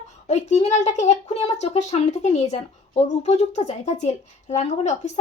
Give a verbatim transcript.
ওই ক্রিমিনালটাকে এক্ষুনি আমার চোখের সামনে থেকে নিয়ে যান, ওর উপযুক্ত জায়গা জেল। রাঙ্গা বলে, অফিসার